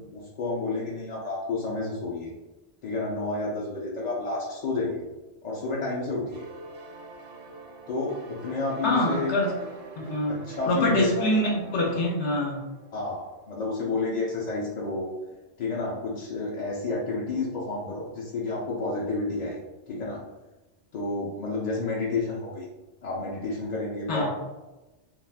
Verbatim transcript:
उसको हम बोले कि नहीं आप रात को समय से सोइए, ठीक है ना, नौ या दस बजे तक आप लास्ट सो जाइए और सुबह टाइम से उठिए, तो अपने आप ही हाँ, उसे कर अच्छा प्रॉपर फील करेगा। डिसिप्लिन में को रखें। हाँ, हाँ, मतलब उसे बोले कि एक्सरसाइज करो, ठीक है ना, कुछ ऐसी एक्टिविटीज परफॉर्म करो जिससे कि आपको पॉजिटिविटी आए, ठीक है ना। तो मतलब जैसे मेडिटेशन हो गई, आप मेडिटेशन करेंगे तो हाँ, आप